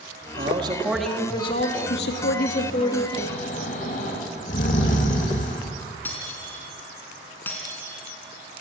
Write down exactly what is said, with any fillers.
Oh, supporting the zone. Supporting, supporting.